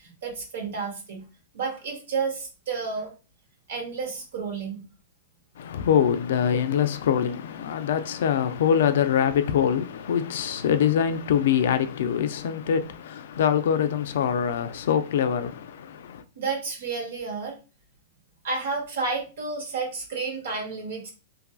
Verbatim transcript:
That's fantastic. But if just uh, endless scrolling. Oh, the endless scrolling. Uh, that's a whole other rabbit hole. It's uh, designed to be addictive, isn't it? The algorithms are uh, so clever. That's really hard. I have tried to set screen time limits